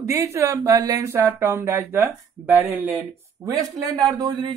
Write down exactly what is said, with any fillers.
These uh, lengths are termed as the barren length. Waste length are those regions